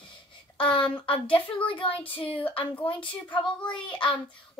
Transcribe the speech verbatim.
Um, I'm definitely going to, I'm going to probably, um,